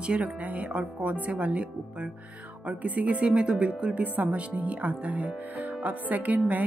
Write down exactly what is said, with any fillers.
नीचे रखना है और कौन से वाले ऊपर, और किसी किसी में तो बिल्कुल भी समझ नहीं आता है। अब सेकंड मैं